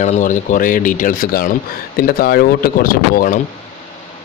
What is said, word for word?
ആണെന്ന് പറഞ്ഞ് കുറേ ഡീറ്റെയിൽസ് കാണും. ഇതിൻ്റെ താഴോട്ട് കുറച്ച് പോകണം.